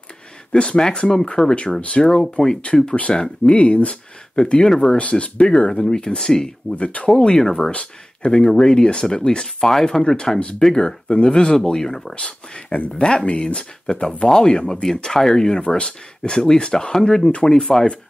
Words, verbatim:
This maximum curvature of zero point two percent means that the universe is bigger than we can see, with the total universe having a radius of at least five hundred times bigger than the visible universe. And that means that the volume of the entire universe is at least one hundred twenty-five